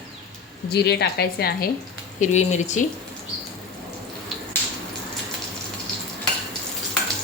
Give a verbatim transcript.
जिरे टाकायचे आहे, हिरवी मिरची,